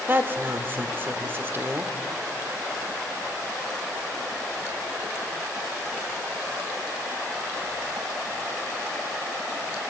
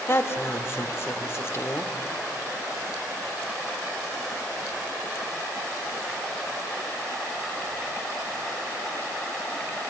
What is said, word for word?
That's nonsense, says Missus Dare.